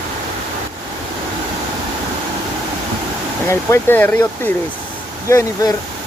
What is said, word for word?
En el puente de Río Tigres, Jennifer